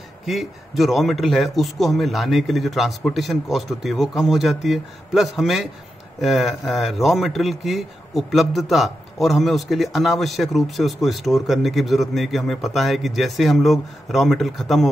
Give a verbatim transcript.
कि जो raw material है उसको हमें लाने के लिए जो ट्रांसपोर्टेशन कॉस्ट होती है वो कम हो जाती है, प्लस हमें रॉ मटेरियल की उपलब्धता और हमें उसके लिए अनावश्यक रूप से उसको स्टोर करने की जरूरत नहीं, कि हमें पता है कि जैसे हम लोग रॉ मटेरियल खत्म हो